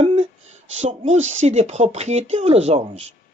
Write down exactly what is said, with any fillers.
sont aussi des propriétés aux losanges.